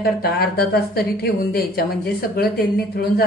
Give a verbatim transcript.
करता अर्धा तास तरी ठेवून द्यायच्या म्हणजे सगळं तेल निथळून जातं.